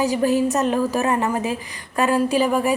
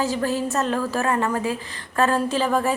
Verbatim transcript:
माझी बहीण चाललं होतं रानामध्ये, कारण तिला बघायचं